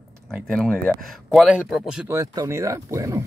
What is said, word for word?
Ahí tienes una idea. ¿Cuál es el propósito de esta unidad? Bueno,